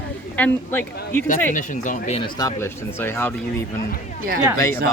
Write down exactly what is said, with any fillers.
And like you can definitions say, aren't being established, and so how do you even yeah. debate exactly.